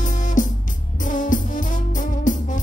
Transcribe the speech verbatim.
(no speech)